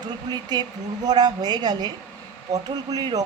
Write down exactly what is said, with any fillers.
পটলগুলিতে পুর ভরা হয়ে গেলে পটলগুলির